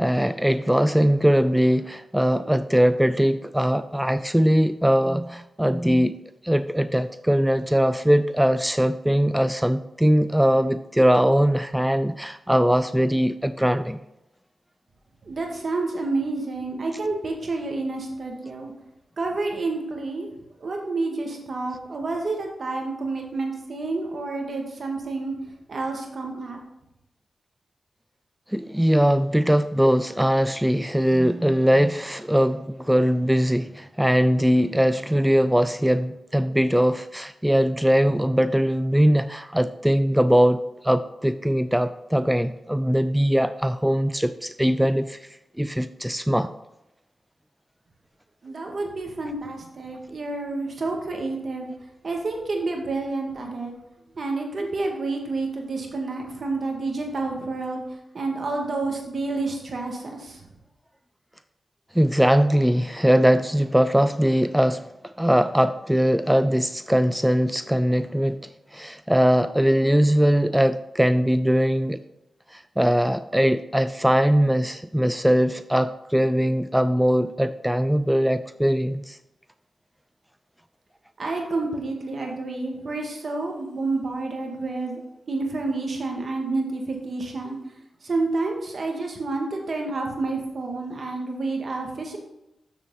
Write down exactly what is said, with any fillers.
Uh, it was incredibly uh, a therapeutic. Uh, actually, uh, uh, the uh, uh, tactical nature of it, uh, shaping uh, something uh, with your own hand, uh, was very uh, grounding. That sounds amazing. I can picture you in a studio, covered in clay. What made you stop? Was it a time commitment thing or did something else come up? Yeah, a bit of both. Honestly, L- life uh, got busy, and the uh, studio was a, a bit of a drive. But I've been a think about uh, picking it up again. Uh, maybe a, a home trips, even if if it's just small. That would be fantastic. You're so creative. I think you'd be brilliant at it. And it would be a great way to disconnect from the digital world and all those daily stresses. Exactly. Yeah, that's the part of the uh, uh, appeal. Uh, this concerns connectivity. Uh, will usual uh, can be doing. Uh, I, I find mys- myself uh, craving a more a tangible experience. I completely agree. We're so bombarded with information and notification. Sometimes I just want to turn off my phone and read a physical